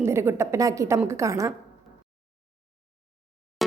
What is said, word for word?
സുന്ദര കുട്ടപ്പനാക്കിയിട്ട് നമുക്ക് കാണാം.